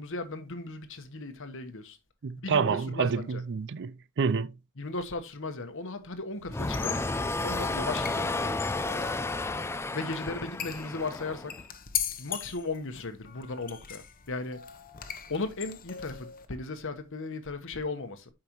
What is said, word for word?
Bu yerden dümdüz bir çizgiyle İtalya'ya gidiyorsun. Bir tamam hadi. Hı hı. yirmi dört saat sürmez yani. Onu hadi, hadi on katına çıkar. Ve geceleri de gitmediğimizi varsayarsak maksimum on gün sürebilir buradan o noktaya. Yani onun en iyi tarafı, denize seyahat etmenin en iyi tarafı şey olmaması.